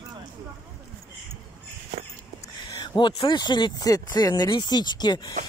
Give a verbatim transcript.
Вот, слышали цены? Лисички